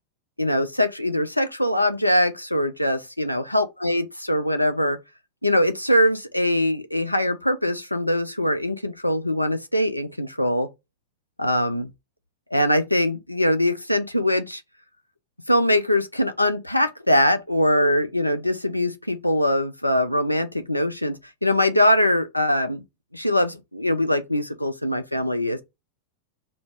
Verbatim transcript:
You know, sexu either sexual objects or just, you know, helpmates or whatever, you know, it serves a a higher purpose from those who are in control who wanna stay in control, um, and I think, you know, the extent to which filmmakers can unpack that or, you know, disabuse people of, uh, romantic notions. You know, my daughter, um, she loves you know, we like musicals in my family, is